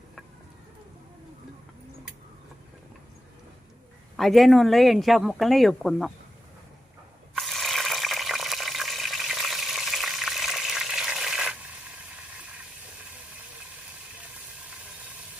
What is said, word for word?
అదే నూనెలో ఎండుచేప ముక్కల్ని వేపుకుందాం.